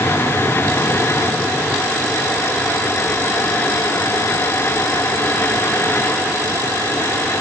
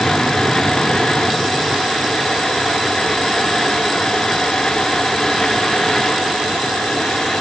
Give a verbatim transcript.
(no speech)